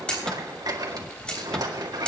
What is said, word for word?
(no speech)